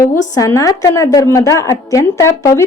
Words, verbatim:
ಇವು ಸನಾತನ ಧರ್ಮದ ಅತ್ಯಂತ ಪವಿತ್ರ